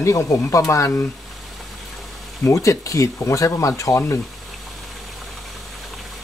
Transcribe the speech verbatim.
อันนี้ของผมประมาณหมูเจ็ดขีดผมก็ใช้ประมาณช้อนหนึ่ง